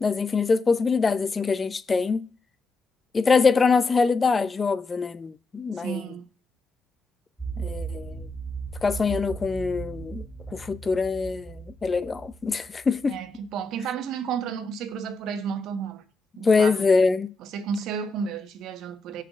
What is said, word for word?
das infinitas possibilidades assim que a gente tem e trazer para nossa realidade, óbvio, né? Mas Sim. ficar sonhando com, com o futuro é, é legal. É, que bom. Quem sabe a gente não encontra, não se cruza por aí de motorhome. De Pois fato. é. Você com o seu e eu com o meu, a gente viajando por aí.